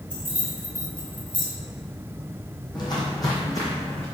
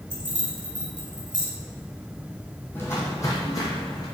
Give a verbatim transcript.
(no speech)